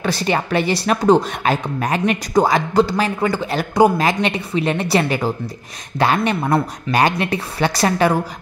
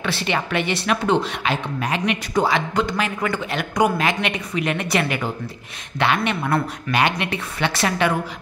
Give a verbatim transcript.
Electricity apply చేసినప్పుడు ఆ యొక్క మ్యాగ్నెట్ చుట్టూ అద్భుతమైనటువంటి ఒక ఎలక్ట్రోమాగ్నెటిక్ ఫీల్డ్ అనేది జనరేట్ అవుతుంది. దాన్నే మనం మ్యాగ్నెటిక్ ఫ్లక్స్ అంటారు.